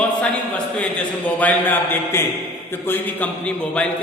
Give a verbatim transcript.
बहुत सारी वस्तुएं जैसे मोबाइल में आप देखते हैं कि कोई भी कंपनी मोबाइल